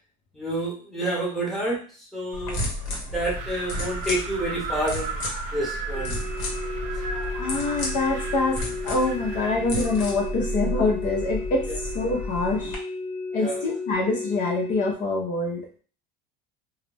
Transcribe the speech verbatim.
You you have a good heart, so that uh, won't take you very far in this world. Ah, that's that's oh my god, I don't even know what to say about this. It, Yeah, it's so harsh. It's yeah, the saddest reality of our world.